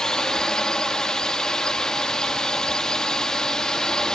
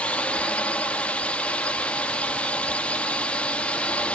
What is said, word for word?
(no speech)